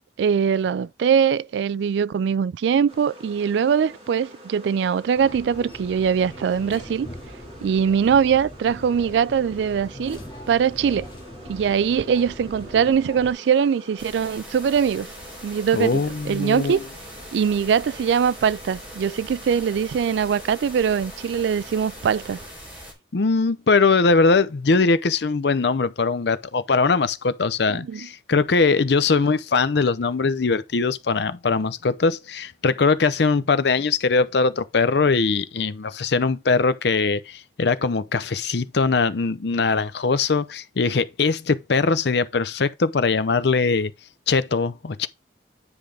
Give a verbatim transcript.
Eh, lo adopté, él vivió conmigo un tiempo y luego después yo tenía otra gatita porque yo ya había estado en Brasil y mi novia trajo mi gata desde Brasil para Chile. Y ahí ellos se encontraron y se conocieron y se hicieron súper amigos. Mis dos gatitos, el Oh, Ñoqui y mi gata se llama Palta. Yo sé que ustedes le dicen aguacate, pero en Chile le decimos Palta. mm, pero de verdad yo diría que es un buen nombre para un gato o para una mascota. O sea, creo que yo soy muy fan de los nombres divertidos para, para mascotas. Recuerdo que hace un par de años quería adoptar otro perro y, y me ofrecieron un perro que era como cafecito, na- naranjoso. Y dije, este perro sería perfecto para llamarle Cheto o